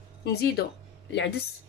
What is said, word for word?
نزيدو العدس